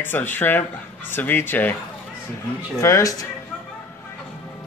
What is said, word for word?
Some shrimp ceviche. ceviche. First,